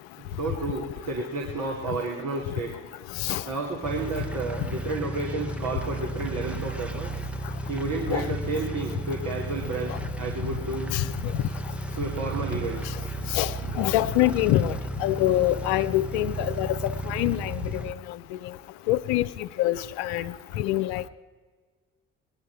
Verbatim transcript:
So true, it's a reflection of our internal state. I also find that uh, different occasions call for different levels of effort. You wouldn't make the same thing to a casual brunch as you would do to a formal event. Definitely not. Although I do think there is a fine line between uh, being appropriately dressed and feeling like